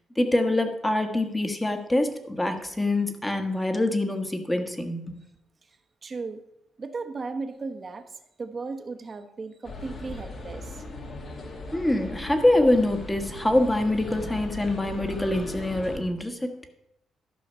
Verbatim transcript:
They developed R T P C R tests, vaccines, and viral genome sequencing. True. Without biomedical labs, the world would have been completely helpless. Hmm, have you ever noticed how biomedical science and biomedical engineering intersect?